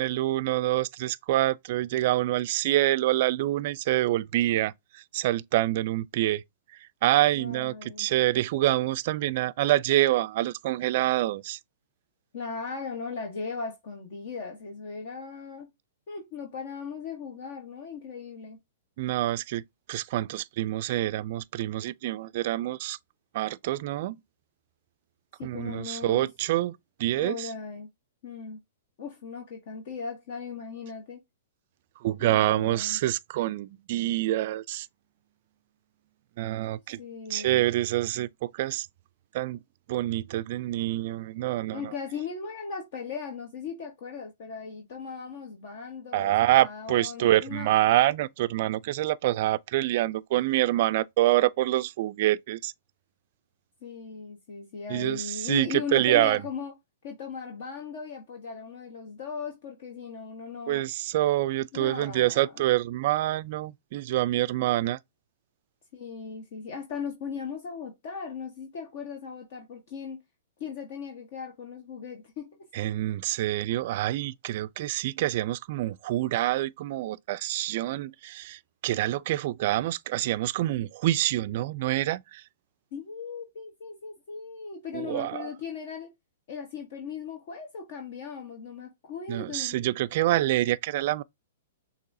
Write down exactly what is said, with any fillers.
El uno, dos, tres, cuatro, y llegaba uno al cielo, a la luna y se devolvía, saltando en un pie. Ay, no, qué chévere. Y jugamos también a, a la lleva, a los congelados. Claro, no la lleva a escondidas, eso era... mm, No parábamos de jugar, ¿no? Increíble. No, es que, pues, ¿cuántos primos éramos? Primos y primas, éramos hartos, ¿no? Sí, Como como unos unos ocho, por diez. ahí. Mm. Uf, no, qué cantidad, claro, imagínate. No, Jugábamos escondidas. No, qué sí. chévere esas épocas tan bonitas de niño. No, no, Aunque no. así mismo eran las peleas, no sé si te acuerdas, pero ahí tomábamos bandos y Ah, cada pues tu uno, no. hermano, tu hermano que se la pasaba peleando con mi hermana toda hora por los juguetes. Sí, sí, sí, Ellos sí ahí. Y que uno tenía peleaban. como que tomar bando y apoyar a uno de los dos, porque si no, uno no. Pues obvio, tú defendías a tu No. hermano y yo a mi hermana. Sí, sí, sí. Hasta nos poníamos a votar, no sé si te acuerdas, a votar por quién, quién se tenía que quedar con los juguetes. ¿En serio? Ay, creo que sí, que hacíamos como un jurado y como votación. ¿Qué era lo que jugábamos? Hacíamos como un juicio, ¿no? ¿No era? Sí, sí, sí, sí, sí. Pero no me Wow. acuerdo quién era el, ¿era siempre el mismo juez o cambiábamos? No me No acuerdo. sé, yo creo que Valeria, que era la